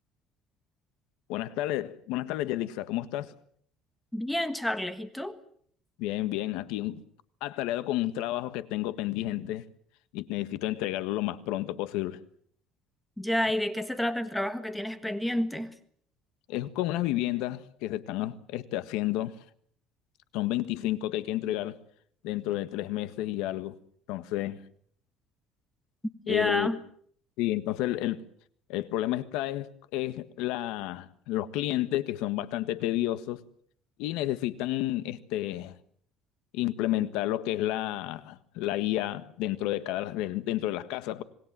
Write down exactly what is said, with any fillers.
Buenas tardes, buenas tardes, Yelixa, ¿cómo estás? Bien, Charles, ¿y tú? Bien, bien, aquí un, atareado con un trabajo que tengo pendiente y necesito entregarlo lo más pronto posible. Ya, ¿y de qué se trata el trabajo que tienes pendiente? Es con unas viviendas que se están este, haciendo, son veinticinco que hay que entregar dentro de tres meses y algo. Entonces, el, Ya, sí, entonces el, el- el problema está es, es la, los clientes que son bastante tediosos y necesitan este, implementar lo que es la, la I A dentro de cada, de- dentro de las casas, pues.